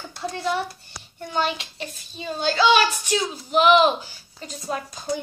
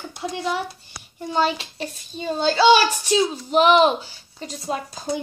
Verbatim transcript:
could put it up. And like, if you're like, oh, it's too low, you could just like point